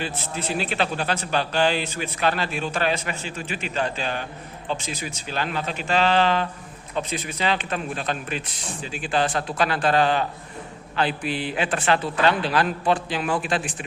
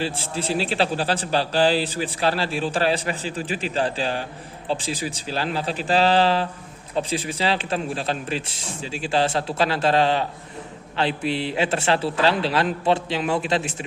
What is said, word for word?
Switch di sini kita gunakan sebagai switch karena di router E S P versi tujuh tidak ada opsi switch V LAN, maka kita opsi switchnya kita menggunakan bridge. Jadi kita satukan antara I P ether satu terang dengan port yang mau kita distribusi.